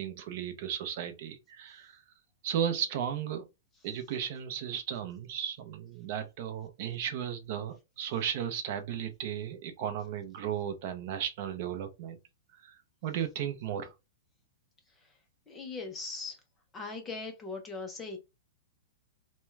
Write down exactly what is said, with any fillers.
meaningfully to society. So, a strong education systems um, that uh, ensures the social stability, economic growth, and national development. What do you think more? Yes, I get what you're saying.